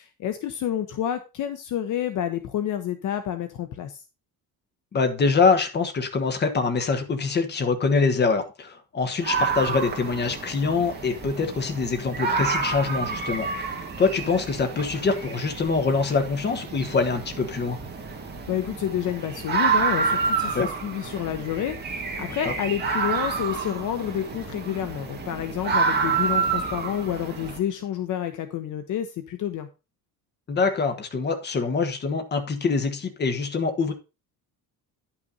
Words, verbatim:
Est-ce que selon toi, quelles seraient, bah, les premières étapes à mettre en place? Bah, déjà, je pense que je commencerai par un message officiel qui reconnaît les erreurs. Ensuite, je partagerai des témoignages clients et peut-être aussi des exemples précis de changements, justement. Toi, tu penses que ça peut suffire pour justement relancer la confiance ou il faut aller un petit peu plus loin? Bah, écoute, c'est déjà une base solide, hein, heu, surtout si ça se Ouais, suivi sur la durée. Après, d'accord. aller plus loin, c'est aussi rendre des comptes régulièrement. Donc, par exemple, avec des bilans transparents ou alors des échanges ouverts avec la communauté, c'est plutôt bien. D'accord, parce que moi, selon moi, justement, impliquer les équipes et justement ouvrir